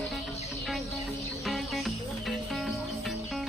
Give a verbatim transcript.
(no speech)